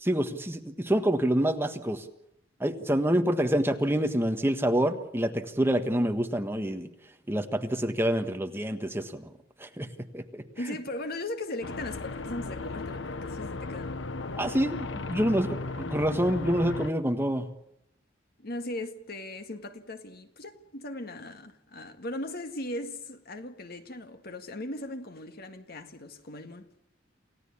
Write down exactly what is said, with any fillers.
Sigo, sí, sí, son como que los más básicos. Hay- o sea, no me importa que sean chapulines, sino en sí el sabor y la textura la que no me gusta, ¿no? Y, y las patitas se te quedan entre los dientes y eso, ¿no? Sí, pero bueno, yo sé que se le quitan las patitas antes de comértelo, porque sí se te quedan. Ah, sí, yo no me los, con razón, yo me los he comido con todo. No, sí, este, sin patitas y pues ya, saben a, a- bueno, no sé si es algo que le echan, o, pero sí, a mí me saben como ligeramente ácidos, como el limón.